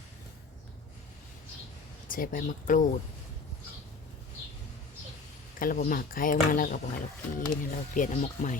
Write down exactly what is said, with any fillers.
ใส่ใบมะกรูดกันเราบ่หมักไข่ออกมาแล้วก็บ่ให้เรากินเราเปลี่ยนเอาหมกใหม่